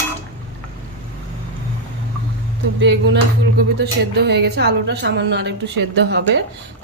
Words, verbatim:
তো বেগুন আর ফুলকপি তো সেদ্ধ হয়ে গেছে, আলুটা সামান্য আর একটু সেদ্ধ হবে।